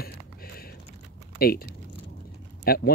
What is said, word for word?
Eight. At one